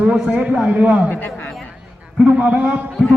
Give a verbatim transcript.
โอ้เซฟใหญ่เลยว่ะพี่ลุงเอาไหมครับ